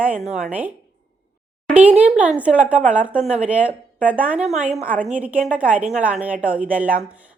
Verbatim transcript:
എന്നുമാണേ. Adenium പ്ലാന്റ്സുകളൊക്കെ വളർത്തുന്നവർ പ്രധാനമായും അറിഞ്ഞിരിക്കേണ്ട കാര്യങ്ങളാണ് കേട്ടോ ഇതെല്ലാം.